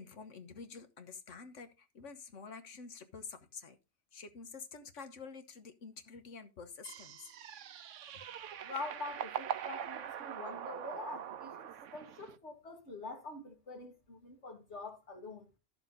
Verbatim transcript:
Informed individuals understand that even small actions ripples outside, shaping systems gradually through the integrity and persistence. Wow, that that makes me wonder whether education system should focus less on preparing students for jobs alone